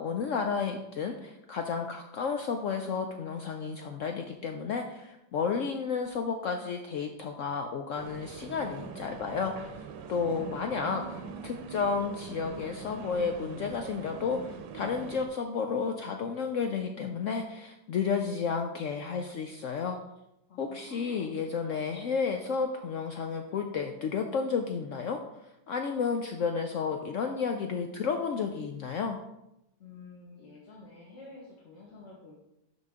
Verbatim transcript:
어느 나라에 있든 가장 가까운 서버에서 동영상이 전달되기 때문에 멀리 있는 서버까지 데이터가 오가는 시간이 짧아요. 또 만약 특정 지역의 서버에 문제가 생겨도 다른 지역 서버로 자동 연결되기 때문에 느려지지 않게 할 수 있어요. 혹시 예전에 해외에서 동영상을 볼 때 느렸던 적이 있나요? 아니면 주변에서 이런 이야기를 들어본 적이 있나요? 음, 예전에 해외에서 동영상을 볼